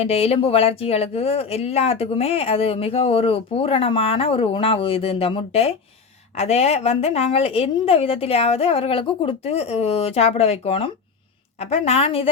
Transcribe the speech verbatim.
இந்த எலும்பு வளர்ச்சிகளுக்கு எல்லாத்துக்குமே அது மிக ஒரு பூரணமான ஒரு உணவு இது இந்த முட்டை. அதை வந்து நாங்கள் எந்த விதத்திலேயாவது அவர்களுக்கு கொடுத்து சாப்பிட வைக்கணும். அப்போ நான் இதை